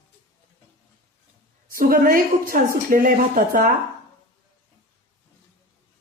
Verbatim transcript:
सुगंधही खूप छान सुटलेला आहे भाताचा.